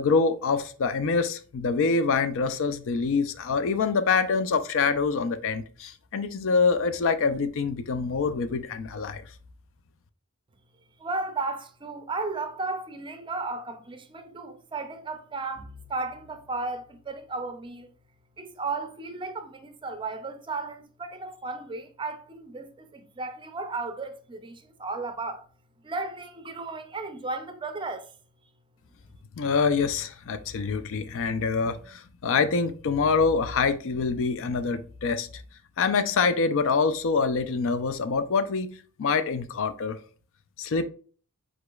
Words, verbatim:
grow of the emirs, the way wind rustles the leaves, or even the patterns of shadows on the tent. And it is uh, it's like everything become more vivid and alive. Well, that's true. I love that feeling of accomplishment too. Setting up camp, starting the fire, preparing our meal. It's all feel like a mini survival challenge, but in a fun way. I think this is exactly what outdoor exploration is all about. Learning, growing, and enjoying the progress. Uh, yes, absolutely. And uh, I think tomorrow a hike will be another test. I'm excited but also a little nervous about what we might encounter. Slip